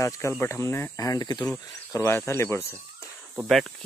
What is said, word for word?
आजकल, बट हमने हैंड के थ्रू करवाया था लेबर से। तो बैट